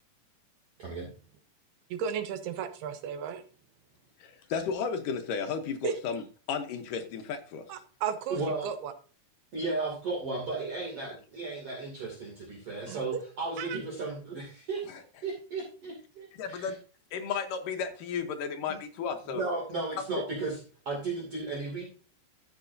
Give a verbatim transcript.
Come again? You've got an interesting fact for us there, right? That's what I was going to say. I hope you've got some uninteresting fact for us. Uh, of course well, you've got one. Yeah, I've got one, but it ain't that it ain't that interesting, to be fair. So I was looking for some... Yeah, but then it might not be that to you, but then it might be to us. So... No, no, it's not, because I didn't do any... Re